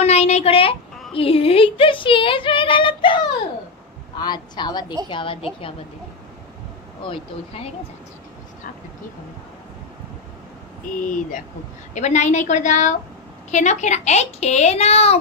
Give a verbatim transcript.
নাই নাই করে এই তো শেষ হয়ে গেল তো। আচ্ছা আবার দেখি আবার দেখি আবার দেখি ওই তো ওইখানে গেছে। আচ্ছা ঠিক আছে থাক না কি হবে। এই দেখো এবার নাই নাই করে দাও। খেয়ে নাও খেয়ে নাও এই খেয়ে নাও।